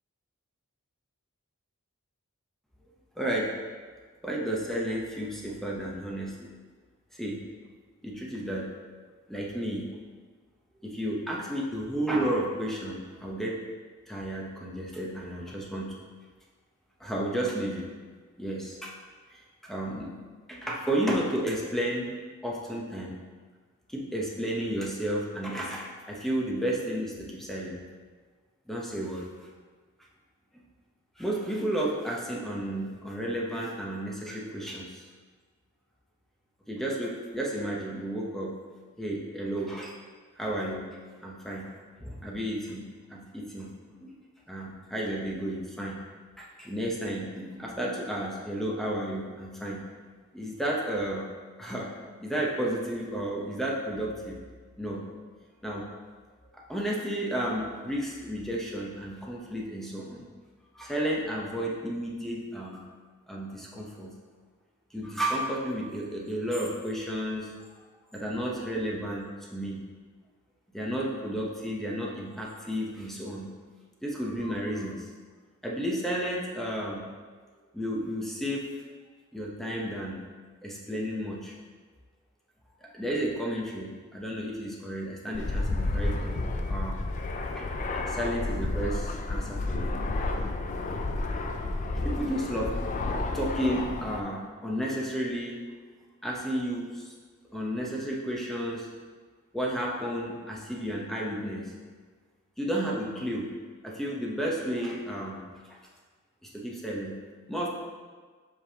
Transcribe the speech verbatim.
Alright, why does silence feel safer than honesty? See, the truth is that, like me, if you ask me a whole lot of questions, I'll get tired, congested, and I just want to. I'll just leave you. Yes. Um, for you not to explain oftentimes, keep explaining yourself, and I feel the best thing is to keep silent. Don't say a word. Most people love asking on irrelevant and unnecessary questions. Okay, just wait, just imagine you woke up. Hey, hello, how are you? I'm fine. Have you eaten? I've eaten. Um, how is your day going? Fine. The next time, after two hours, hello, how are you? I'm fine. Is that uh, is that positive or is that productive? No. Now, honesty um, risks rejection and conflict and so on. Silence avoid immediate um, um, discomfort. You discomfort me with a, a, a lot of questions that are not relevant to me. They are not productive, they are not impactful, and so on. This could be my reasons. I believe silence um, will, will save your time than explaining much. There is a commentary, I don't know if it is correct, I stand a chance to be correct. Um, silence is the best answer for me. People just love talking uh, unnecessarily, asking you s- unnecessary questions. What happened as if you're an eyewitness? You don't have a clue. I feel the best way um, is to keep silent. More